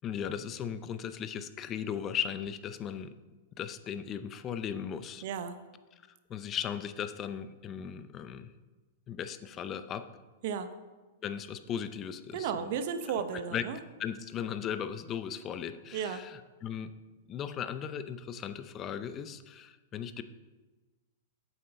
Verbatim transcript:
Ja, das ist so 'n grundsätzliches Credo wahrscheinlich, dass man das denen eben vorleben muss. Ja. Und sie schauen sich das dann im ähm, im besten Falle ab, Ja. wenn es was Positives ist Genau, wir und sind dann halt Vorbilder, weg, ne? wenn's wenn man selber was Doofes vorlebt. Ja. Hm, noch 'ne andere interessante Frage ist, wenn ich de